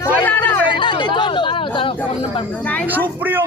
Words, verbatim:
সুপ্রিয়